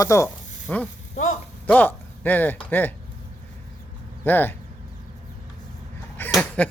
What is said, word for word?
โต้โต้โต้เนี่ยเนี่ยเนี่ย